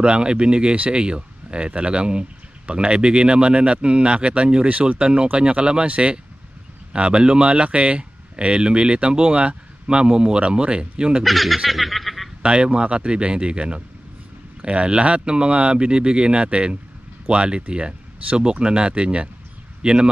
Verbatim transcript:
ang ibinigay sa iyo, eh talagang pag naibigay naman na natin, nakita nyo resulta ng kanyang kalamansi, habang lumalaki, eh lumilit ang bunga, mamumura mo rin yung nagbigay sa iyo. Tayo mga katribya hindi ganon. Kaya lahat ng mga binibigay natin, quality yan. Subok na natin yan. Yan ang